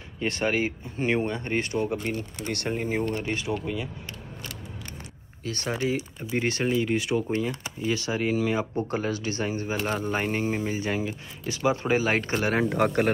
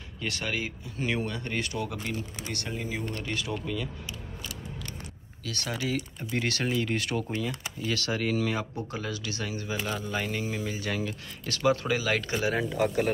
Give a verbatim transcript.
ये सारी न्यू है, रीस्टॉक अभी रिसेंटली न्यू है, रीस्टॉक हुई हैं। ये सारी अभी रिसेंटली रीस्टॉक हुई हैं। ये सारी इनमें आपको कलर्स डिज़ाइन वाला लाइनिंग में मिल जाएंगे। इस बार थोड़े लाइट कलर हैं, डार्क कलर